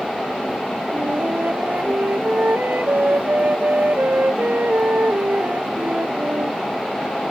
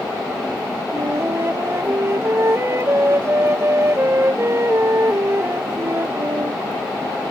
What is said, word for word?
(no speech)